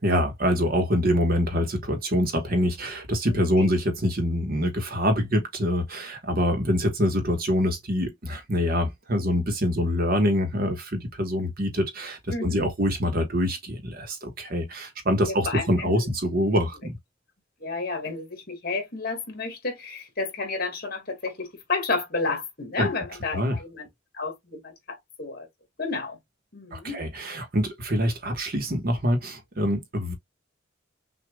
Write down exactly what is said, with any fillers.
Ja, also auch in dem Moment halt situationsabhängig, dass die Person sich jetzt nicht in 'ne Gefahr begibt, äh, aber wenn's jetzt 'ne Situation ist, die, na ja, so 'n bisschen so 'n Learning, äh, für die Person bietet, dass man sie Mhm. auch ruhig mal da durchgehen lässt. Okay, spannend, das Ja, auch vor so allem, von wenn sie außen zu beobachten. ja, ja, wenn sie sich nicht helfen lassen möchte, das kann ja dann schon auch tatsächlich die Freundschaft belasten, ne, wenn man da immer Total. jemand von außen jemand hat, so, also genau. Mhm. Okay. Und vielleicht abschließend noch mal, ähm, w